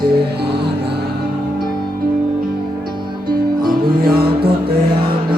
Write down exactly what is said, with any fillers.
হারা আমি আদতে